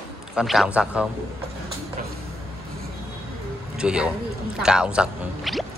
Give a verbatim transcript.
Con cào ông giặc không? Chưa hiểu. Cào ông giặc.